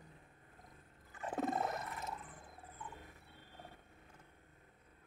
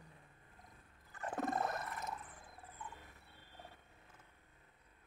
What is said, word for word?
(no speech)